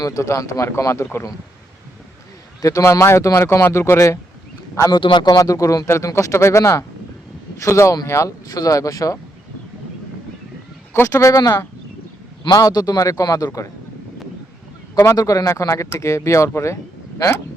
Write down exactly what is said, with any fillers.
তো তখন তোমার কমা দূর করুম। যে তোমার মায়ও তোমার কমা দূর করে, আমিও তোমার কমা দূর করুম, তাহলে তুমি কষ্ট পাইবে না? সোজা হম হেয়াল, সোজা হয় বসো, কষ্ট পাইবে না? মাও তো তোমার কমা দূর করে, কমা দূর করে না এখন আগের থেকে বিয়ে হওয়ার পরে? হ্যাঁ